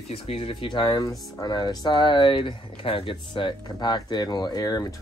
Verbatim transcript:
If you squeeze it a few times on either side, it kind of gets uh, compacted and will air in between.